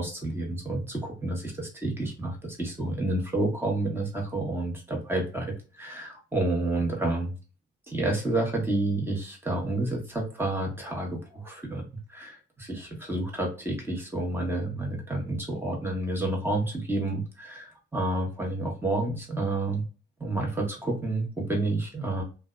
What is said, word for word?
auszuleben, so zu gucken, dass ich das täglich mache, dass ich so in den Flow komme mit 'ner Sache und dabei bleibe. Und, ähm, die erste Sache, die ich da umgesetzt habe, war Tagebuch führen. Dass ich versucht habe, täglich so meine meine Gedanken zu ordnen, mir so 'n Raum zu geben, äh, vor allen Dingen auch morgens, äh, um einfach zu gucken: „Wo bin ich?“ Äh